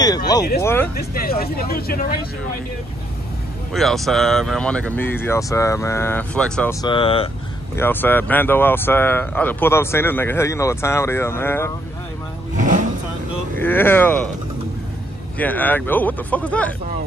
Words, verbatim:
It's low, yeah, boy. This, this, that, this is the new generation right here. We outside, man. My nigga Meezy outside, man. Flex outside. We outside. Bando outside. I just pulled up seen this nigga. Hell, you know what time it is, man. Hey, man. We turned up. Yeah. Can't act. Oh, what the fuck is that?